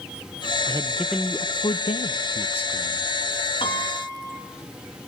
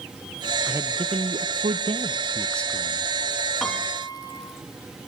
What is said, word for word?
I had given you up for dead, he exclaimed.